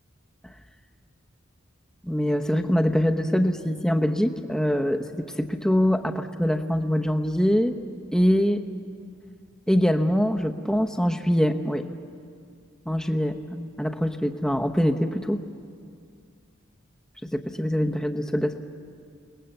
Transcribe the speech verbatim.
Mais heu, c'est vrai qu'on a des périodes de soldes aussi ici en Belgique. Heu, c'est c'est plutôt à partir de la fin du mois de janvier et également, je pense, en juillet, oui. En juillet, à l'approche de l'été, enfin, en plein été plutôt. Je sais pas si vous avez une période de soldes à ce